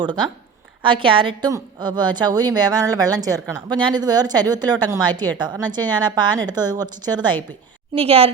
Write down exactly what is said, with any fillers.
കൊടുക്കാം. ആ ക്യാരറ്റും ചൗരിയും വേവാനുള്ള വെള്ളം ചേർക്കണം. അപ്പോൾ ഞാനിത് വേറെ ചരുവത്തിലോട്ട് അങ്ങ് മാറ്റി കേട്ടോ. കാരണം വെച്ചാൽ ഞാൻ ആ പാൻ എടുത്തത് കുറച്ച് ചെറുതായിപ്പോയി. ഇനി ക്യാരറ്റ്